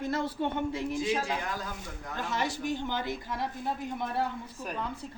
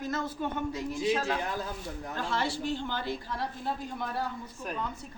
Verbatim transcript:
पीना उसको हम देंगे इंशाल्लाह। अल्हम्दुलिल्लाह। रहाइश भी हमारी, खाना पीना भी हमारा, हम उसको काम सिखा